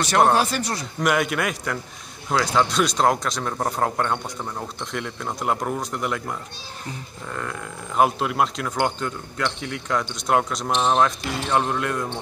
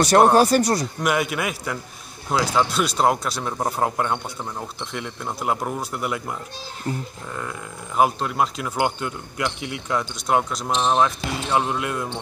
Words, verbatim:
Sjáu hvað þeim svo sem? Nei, ekki neitt, en þú veist, það eru strákar sem eru bara frábæri handboltamenn. Óttar Filippi, náttúrulega brúrúrstildaleikmaður. Mm-hmm. uh, Halldór í markinu flottur, Bjarki líka. Þetta eru strákar sem hafa æft í alvöru liðum.